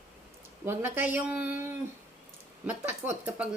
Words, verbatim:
Huwag na kayong matakot kapag